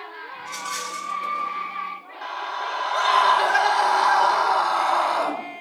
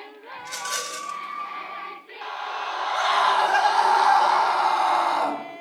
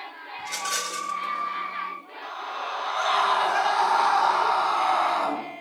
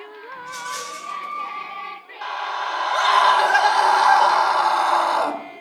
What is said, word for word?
(no speech)